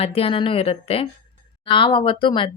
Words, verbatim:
ಮಧ್ಯಾಹ್ನನೂ ಇರುತ್ತೆ. ನಾವು ಅವತ್ತು ಮದ್